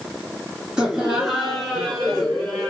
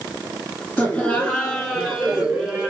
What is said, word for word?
(no speech)